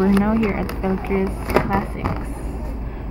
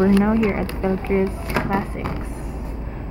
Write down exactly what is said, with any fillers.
We're now here at Beltris Classics.